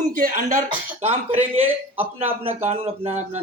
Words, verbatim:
के अंडर काम करेंगे, अपना अपना कानून अपना अपना